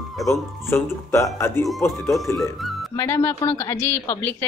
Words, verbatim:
एवं संयुक्ता आदि उपस्थित थिले। मैडम आपण आज पब्लिक